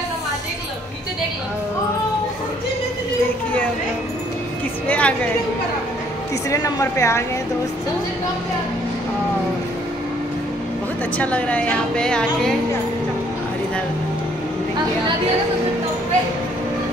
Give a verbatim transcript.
देखिए अब हम किस पे आ गए, तीसरे नंबर पे आ गए दोस्तों। और बहुत अच्छा लग रहा है यहाँ पे आके। और इधर